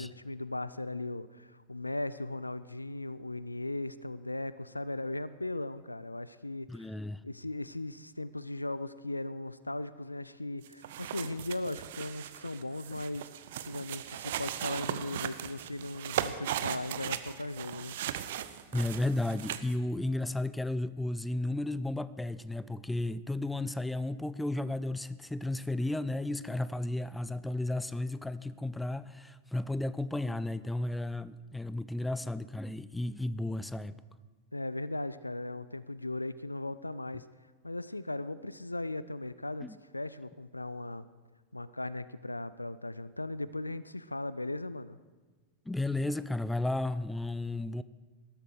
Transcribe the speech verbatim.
gente viu que o Barça era ali o, o Messi, o Ronaldinho, o Iniesta, o Deco, sabe? Era bem apelão, cara. Eu acho que É, esse- esses, esses tempos de jogos que eram nostálgicos, né? Acho que hoje em dia são bons, mas é verdade. E o engraçado é que eram os, os inúmeros bomba pet, né? Porque todo ano saía um porque os jogadores se, se transferiam, né? E os caras faziam as atualizações e o cara tinha que comprar para poder acompanhar, né? Então era, era muito engraçado, cara. E, e, e boa essa época. é verdade, cara. É um tempo de ouro aí que não volta mais. Mas assim, cara, eu vou precisar ir até o mercado antes que feche. Vou comprar uma, uma carne aqui pra, pra eu estar jantando e depois a gente se fala, beleza, mano? Beleza, cara. Vai lá. Um, um bom